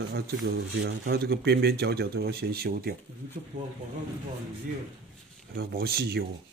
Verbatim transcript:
啊，这个对啊，它这个边边角角都要先修掉。你这破广告不好，你这个呃，无细修。